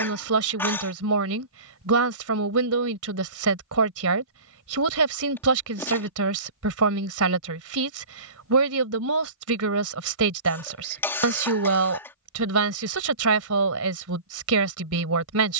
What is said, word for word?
on a slushy winter's morning, glanced from a window into the said courtyard, he would have seen Plushkin servitors performing salutary feats worthy of the most vigorous of stage dancers. Once you, well, to advance you such a trifle as would scarcely be worth mentioning.